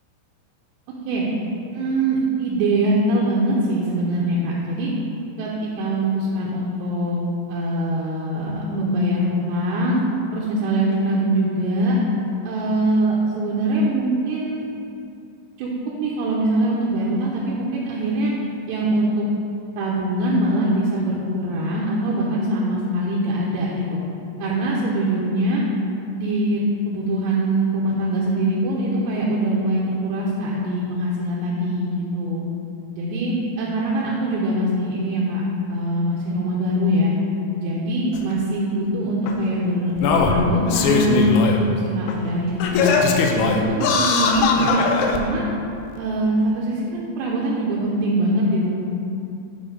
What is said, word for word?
Oke, mmm, ideal banget sih sebenarnya, Kak. Jadi ketika memutuskan untuk, eee, membayar hutang, terus misalnya untuk nabung juga, eee, sebenarnya mungkin cukup nih kalau misalnya untuk bayar hutang, tapi mungkin akhirnya yang untuk tabungan malah bisa berkurang atau bahkan sama sekali nggak ada gitu. Karena sejujurnya di kebutuhan rumah tangga sendiri pun itu kayak udah lumayan terkuras, Kak, di penghasilan tadi gitu. Jadi, eee, karena kan aku juga masih ini ya, Kak, eee, masih rumah baru ya. Jadi masih butuh untuk kayak bener-bener No, I seriously need a pemrograman lawyer. gitu sih, Kak, pada akhirnya. Just just get a lawyer. Karena, eee, satu sisi kan perawatan juga penting banget di